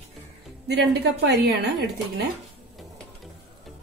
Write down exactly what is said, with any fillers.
ഇത് രണ്ട് കപ്പ് അരിയാണ് എടുത്തിരിക്കുന്നത്.